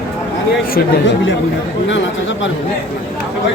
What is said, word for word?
না না চাচা পারবো